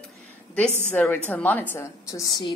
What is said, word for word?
This is a return monitor to see